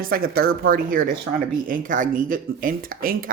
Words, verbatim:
It's like a third party here that's trying to be incognito, incognito.